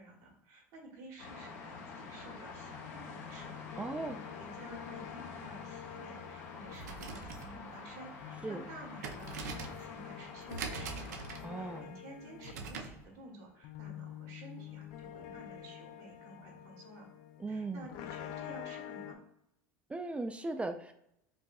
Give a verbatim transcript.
上的。那你可以试试把自己设个小目标的设定，哦，比如在每天早上洗脸，或者是早上爬山，让是，大脑知道这现在是休息时间。哦，每天坚持这几个动作，大脑和身体啊就会慢慢学会更快的放松了。那嗯。你觉得这样适合你吗？嗯，是的，